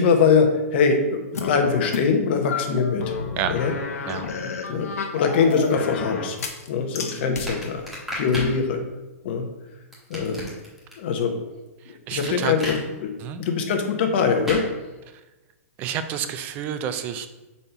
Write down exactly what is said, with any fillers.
war ja, hey, bleiben wir stehen oder wachsen wir mit? Ja. Oder? Ja. Oder gehen wir sogar voraus? Sind Trendsetter, Pioniere. Also, ich ich denke, halt, du bist ganz gut dabei, oder? Ich habe das Gefühl, dass ich